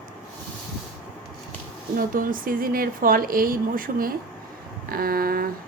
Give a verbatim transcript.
নতুন সিজনের ফল এই মৌসুমে